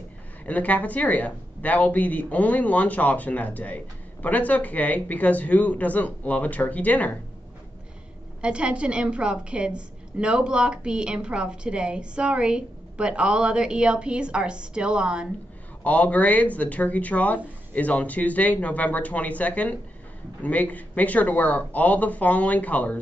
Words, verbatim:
in the cafeteria. That will be the only lunch option that day. But it's okay, because who doesn't love a turkey dinner? Attention improv kids. No Block B improv today. Sorry, but all other E L Ps are still on. All grades, the turkey trot is on Tuesday, November twenty-second. Make, make sure to wear all the following colors.